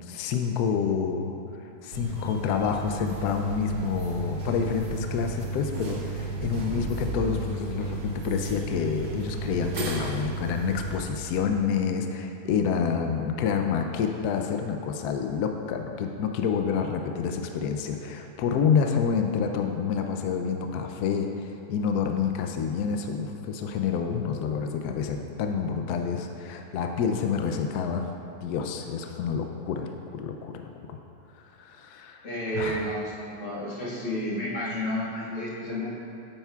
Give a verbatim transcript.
cinco, cinco trabajos en, para un mismo, para diferentes clases, pues, pero en un mismo que todos los profesores parecía que ellos creían que era lo único, eran exposiciones, eran crear maquetas, era una cosa loca, que no quiero volver a repetir esa experiencia. Por una semana entera me la pasé bebiendo café y no dormí casi bien, eso, eso generó unos dolores de cabeza tan brutales, la piel se me resecaba, Dios, eso fue una locura, locura, locura, locura. Eh, no, no, es que sí, me imagino,